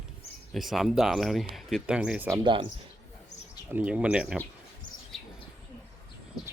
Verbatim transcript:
ในสามด่านแล้วนี่ติดตั้งในสามด่านอันนี้ยังมาแน่นครับ